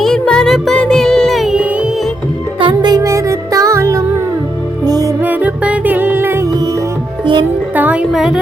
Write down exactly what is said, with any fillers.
நீர் மறப்பதில்லையே, தந்தை வெறுத்தாலும் நீர் வெறுப்பதில்லையே, என் தாய் மற